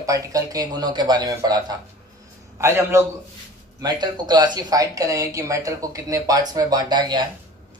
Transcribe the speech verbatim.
Particle के गुणों के बारे में पढ़ा था। आज हम लोग मैटर को क्लासिफाइड करेंगे कि मैटर को कितने पार्ट्स में बांटा गया है।